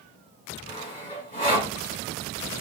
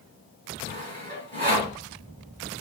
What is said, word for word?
(no speech)